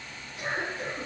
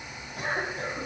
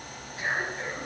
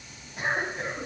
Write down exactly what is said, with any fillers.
(no speech)